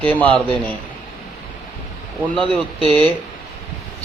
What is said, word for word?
ਕੇ ਮਾਰਦੇ ਨੇ ਉਹਨਾਂ ਦੇ ਉੱਤੇ